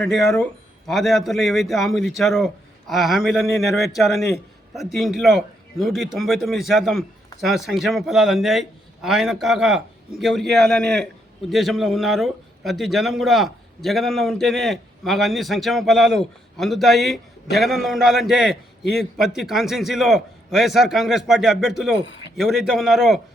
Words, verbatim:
రెడ్డి గారు పాదయాత్రలో ఏవైతే హామీలు ఇచ్చారో ఆ హామీలన్నీ నెరవేర్చారని ప్రతి ఇంటిలో నూటి తొంభై తొమ్మిది శాతం సంక్షేమ పదాలు అందాయి. ఆయన కాక ఇంకెవరికి వేయాలనే ఉద్దేశంలో ఉన్నారు. ప్రతి జనం కూడా జగనన్న ఉంటేనే మాకు అన్ని సంక్షేమ పదాలు అందుతాయి. జగనన్న ఉండాలంటే ఈ ప్రతి కాన్స్టిట్యున్సీలో వైఎస్ఆర్ కాంగ్రెస్ పార్టీ అభ్యర్థులు ఎవరైతే ఉన్నారో